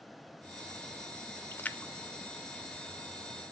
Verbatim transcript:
(no speech)